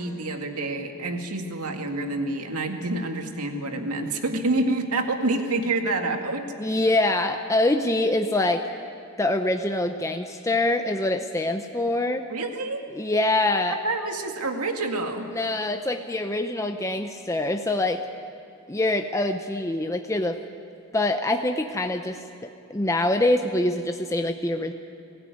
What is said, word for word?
the other day, and she's a lot younger than me, and I didn't understand what it meant. So can you help me figure that out? Yeah, O G is like the original gangster is what it stands for. Really? Yeah. I thought it was just original. No, it's like the original gangster. So like you're an O G, like you're the, but I think it kind of just, nowadays people use it just to say like the original.